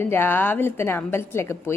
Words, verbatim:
രാവിലെ തന്നെ അമ്പലത്തിലൊക്കെ പോയി